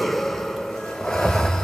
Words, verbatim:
(no speech)